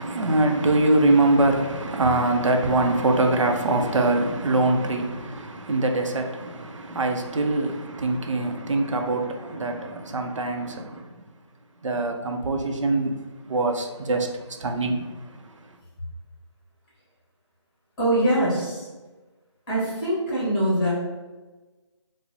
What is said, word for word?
Uh, do you remember uh, that one photograph of the lone tree in the desert? I still thinking think about that sometimes. The composition was just stunning. Oh, yes. I think I know that